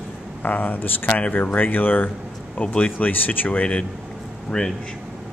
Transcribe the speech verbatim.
uh, this kind of irregular, obliquely situated ridge.